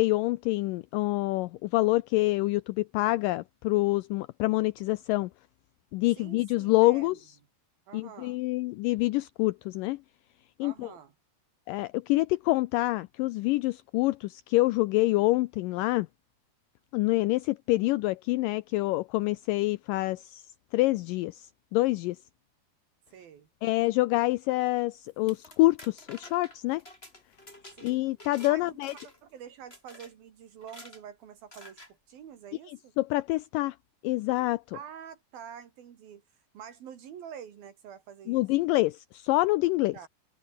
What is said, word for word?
ontem ó, o valor que o YouTube paga para monetização de sim, vídeos sim, longos é. e de, de vídeos curtos, né? Então, uhum. é, eu queria te contar que os vídeos curtos que eu joguei ontem lá, nesse período aqui, né, que eu comecei faz três dias, dois dias, sim. é jogar esses, os curtos, os shorts, né? E tá dando a média. Porque deixar de fazer os vídeos longos e vai começar a fazer os curtinhos, é isso? Isso, para testar, exato. Ah, tá, entendi. Mas no de inglês, né, que você vai fazer isso? No de inglês, só no de inglês. Tá.